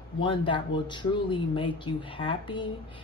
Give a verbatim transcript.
one that will truly make you happy